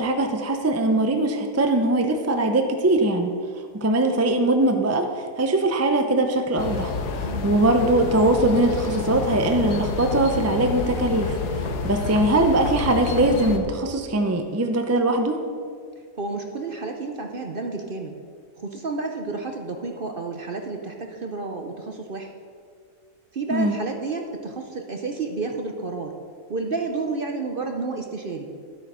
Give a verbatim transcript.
حاجة هتتحسن إن المريض مش هيضطر إن هو يلف على عيادات كتير يعني، وكمان الفريق المدمج بقى هيشوف الحالة كده بشكل أوضح، وبرضه التواصل بين التخصصات هيقلل اللخبطة في العلاج بالتكاليف. بس يعني هل بقى في حالات لازم التخصص يعني يفضل كده لوحده؟ هو مش كل الحالات ينفع فيها الدمج الكامل، خصوصا بقى في الجراحات الدقيقة أو الحالات اللي بتحتاج خبرة وتخصص واحد. في بقى امم الحالات ديت التخصص الأساسي بياخد القرار، والباقي دوره يعني مجرد إن هو استشاري.